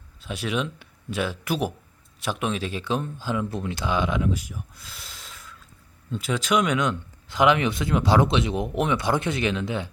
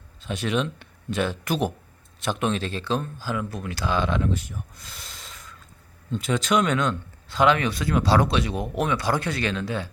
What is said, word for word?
사실은 이제 두고 작동이 되게끔 하는 부분이다라는 것이죠. 제가 처음에는 사람이 없어지면 바로 꺼지고 오면 바로 켜지겠는데